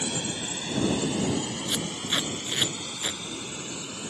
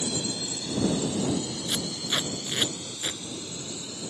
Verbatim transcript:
(no speech)